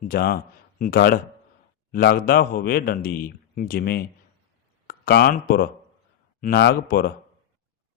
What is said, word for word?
ਜਾਂ ਗੜ੍ਹ ਲੱਗਦਾ ਹੋਵੇ ਡੰਡੀ, ਜਿਵੇਂ ਕਾਨਪੁਰ, ਨਾਗਪੁਰ,